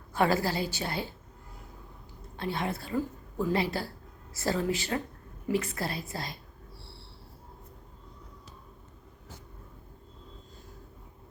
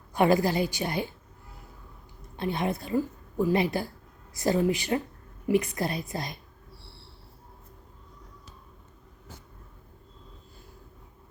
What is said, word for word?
हळद घालायची आहे आणि हळद घालून पुन्हा एकदा सर्व मिश्रण मिक्स करायचं आहे.